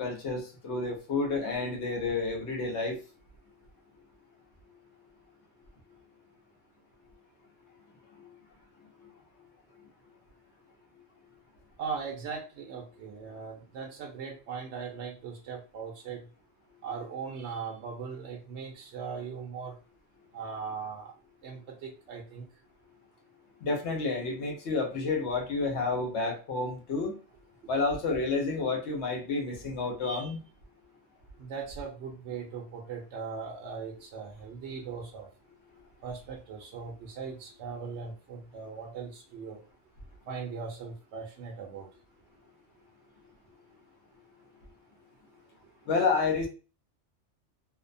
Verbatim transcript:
cultures through their food and their uh, everyday life. Ah, exactly. Okay, uh, that's a great point. I'd like to step outside our own uh, bubble. It makes uh, you more uh, empathic, I think. Definitely, and it makes you appreciate what you have back home too, while also realizing what you might be missing out on. That's a good way to put it. Uh, uh, it's a healthy dose of perspective. So, besides travel and food, uh, what else do you find yourself passionate about? Well, I